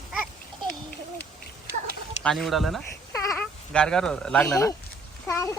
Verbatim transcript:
पाणी उडालं ना, गारगार लागलं ना.